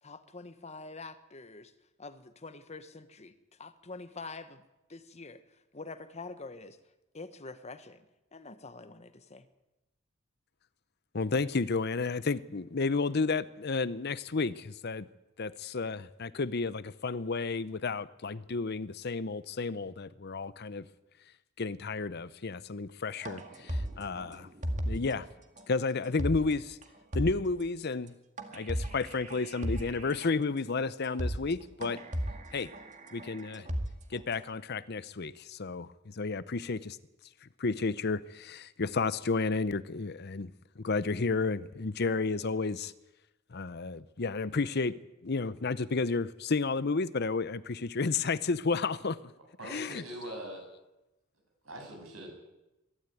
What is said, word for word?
top twenty-five actors of the twenty-first century, top twenty-five of this year, whatever category it is. It's refreshing. And that's all I wanted to say. Well, thank you, Joanna. I think maybe we'll do that uh, next week. Is that that's uh, that could be a, like a fun way without like doing the same old, same old that we're all kind of getting tired of. Yeah, something fresher. Uh, yeah, because I, th I think the movies, the new movies, and I guess quite frankly, some of these anniversary movies let us down this week. But hey, we can uh, get back on track next week. So, so yeah, appreciate you, appreciate your your thoughts, Joanna, and your and I'm glad you're here. And, and Jerry, as always, uh, yeah, I appreciate, you know, not just because you're seeing all the movies, but I, I appreciate your insights as well. Are we gonna do, uh, actually, we should